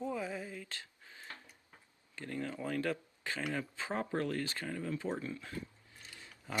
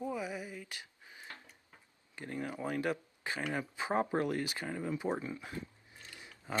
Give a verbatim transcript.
white. Getting that lined up kind of properly is kind of important. Uh,